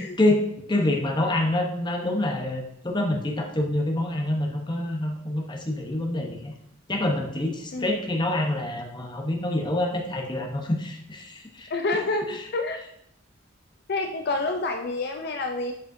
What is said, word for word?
Cái cái việc mà nấu ăn nó nó đúng là lúc đó mình chỉ tập trung vô cái món ăn á, mình hông có hông hông có phải suy nghĩ vấn đề gì khác. Chắc là mình chỉ Ừm. stress khi nấu ăn là, ờ, hông biết nấu dở quá chắc ai chịu ăn hông? Thế còn lúc rảnh thì em hay làm gì?